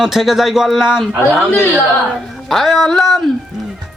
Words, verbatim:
থেকে যাই গো আল্লাহ আলহামদুলিল্লাহ। আয় আল্লাহ